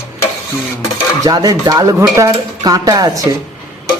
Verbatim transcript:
যাদের ডাল ঘোটার কাঁটা আছে